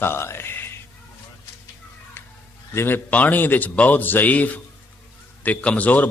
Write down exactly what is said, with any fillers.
ਦਿੱਤਾ ਹੈ। ਜਿਵੇਂ ਪਾਣੀ ਦੇ ਵਿੱਚ ਬਹੁਤ ਜ਼ਈਫ ਤੇ ਕਮਜ਼ੋਰ